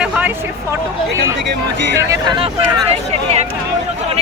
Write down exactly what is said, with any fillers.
হয় সে ফটো এখান থেকে মুজি ভেঙে ফেলা হয়েছে, সেটি এখন পর্যন্ত